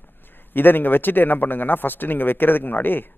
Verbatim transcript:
இதை நீங்கள் வச்சுட்டு என்ன பண்ணுங்கன்னா, ஃபஸ்ட்டு நீங்கள் வைக்கிறதுக்கு முன்னாடி